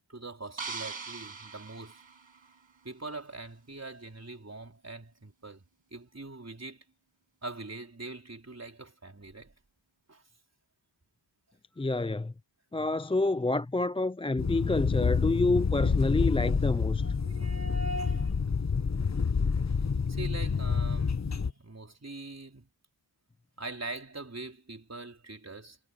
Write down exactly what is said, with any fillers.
to the hospitality the most. People of N P are generally warm and simple. If you visit a village, they will treat you like a family, right? Yeah, yeah. Uh, so, what part of M P culture do you personally like the most? See, like um, mostly I like the way people treat us.